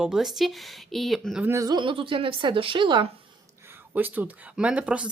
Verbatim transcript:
області. І внизу, ну тут я не все дошила, ось тут, в мене просто